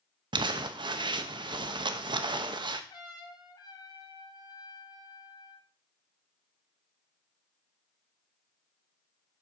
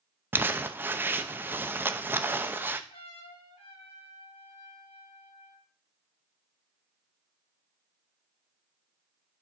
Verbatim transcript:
(no speech)